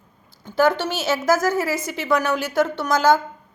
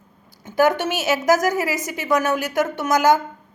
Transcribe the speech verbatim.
तर तुम्ही एकदा जर ही रेसिपी बनवली तर तुम्हाला